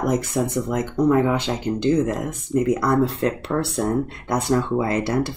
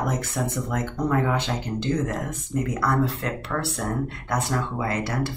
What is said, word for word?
like sense of like, oh my gosh, I can do this. Maybe I'm a fit person. That's not who I identify